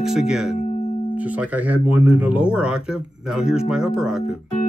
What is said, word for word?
again. Just like I had one in a lower octave, now here's my upper octave.